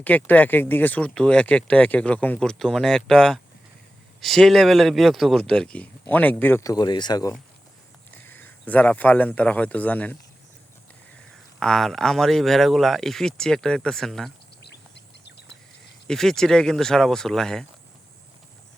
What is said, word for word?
এক একটা এক এক দিকে ছুটতো, এক একটা এক এক রকম করতো, মানে একটা সেই লেভেলের বিরক্ত করতো আর কি। অনেক বিরক্ত করে এই ছাগল, যারা পালেন তারা হয়তো জানেন। আর আমার এই ভেড়াগুলা এই পিচ্ছি একটা দেখতেছেন না, এই পিচ্ছিটাই কিন্তু সারা বছর লাহে।